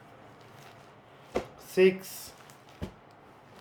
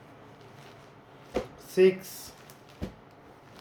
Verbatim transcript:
six